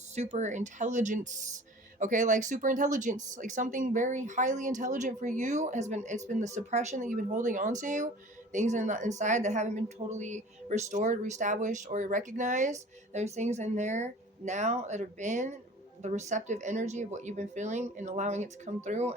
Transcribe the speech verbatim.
super intelligence. Okay, like super intelligence, like something very highly intelligent for you has been, it's been the suppression that you've been holding on to, things in the inside that haven't been totally restored, reestablished, or recognized. There's things in there now that have been the receptive energy of what you've been feeling and allowing it to come through